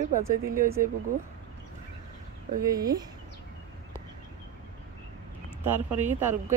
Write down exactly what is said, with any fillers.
বাজাই দিলে হয়ে যায় বুগু ওই তারপরে তার